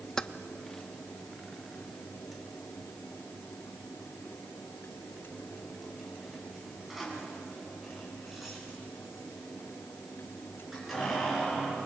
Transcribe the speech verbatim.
(no speech)